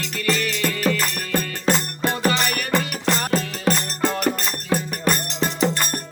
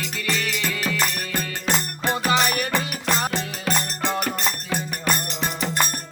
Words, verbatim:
(no speech)